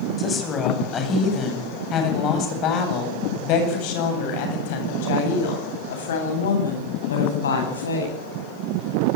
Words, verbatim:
Sisera, a heathen, having lost a battle, begged for shelter at the tent of Jael, a friendly woman, but of Bible faith.